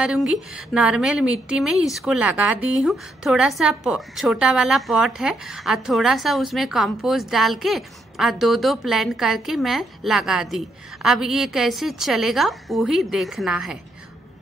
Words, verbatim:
करूंगी। नॉर्मल मिट्टी में इसको लगा दी हूँ। थोड़ा सा छोटा वाला पॉट है और थोड़ा सा उसमें कंपोस्ट डाल के और दो दो प्लांट करके मैं लगा दी। अब ये कैसे चलेगा वही देखना है।